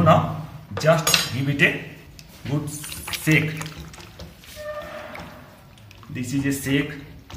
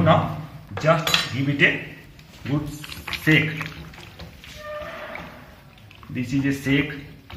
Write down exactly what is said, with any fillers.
Now just give it a good shake. This is a shake.